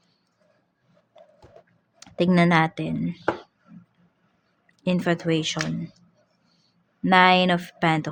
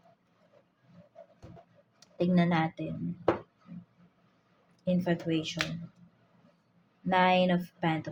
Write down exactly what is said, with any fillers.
Tingnan natin. Infatuation. Nine of Pentacles.